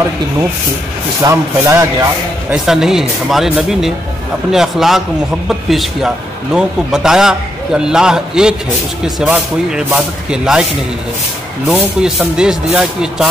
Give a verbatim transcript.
की नोक से इस्लाम फैलाया गया, ऐसा नहीं है। हमारे नबी ने अपने अखलाक मोहब्बत पेश किया, लोगों को बताया कि अल्लाह एक है, उसके सिवा कोई इबादत के लायक नहीं है। लोगों को ये संदेश दिया कि ये